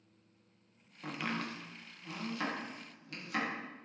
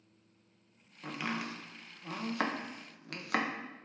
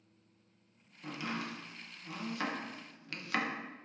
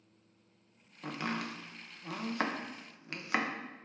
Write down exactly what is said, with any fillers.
(no speech)